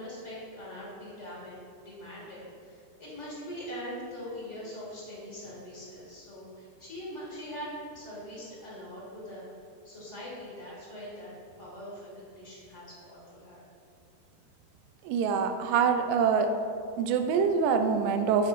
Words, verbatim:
respect cannot be dam- demanded. It must be earned through years of steady services. So she mu- she had serviced a lot to the society. That's why that power of recognition has got to her. Yeah, her uh, jubilees were moment of